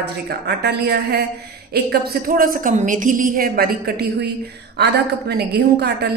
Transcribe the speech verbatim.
बाजरे का आटा लिया है, एक कप से थोड़ा सा कम मेथी ली है बारीक कटी हुई, आधा कप मैंने गेहूं का आटा